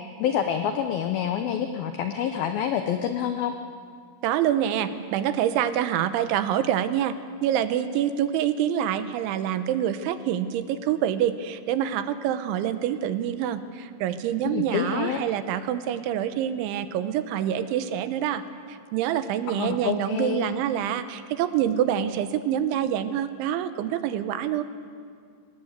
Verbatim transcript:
biết là bạn có cái mẹo nào á nha giúp họ cảm thấy thoải mái và tự tin hơn không? Có luôn nè, bạn có thể giao cho họ vai trò hỗ trợ nha, như là ghi chi chú cái ý kiến lại hay là làm cái người phát hiện chi tiết thú vị đi, để mà họ có cơ hội lên tiếng tự nhiên hơn. Rồi chia nhóm Ừm, ý nhỏ hay á, hay là tạo không gian trao đổi riêng nè, cũng giúp họ dễ chia sẻ nữa đó. Nhớ là phải ờ, nhẹ nhàng ô động viên rằng á là cái góc nhìn của bạn sẽ giúp nhóm đa dạng hơn, đó cũng rất là hiệu quả luôn.